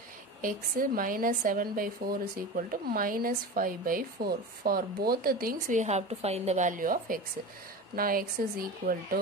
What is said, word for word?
x minus seven by four is equal to minus five by four. For both the things we have to find the value of x. Now x is equal to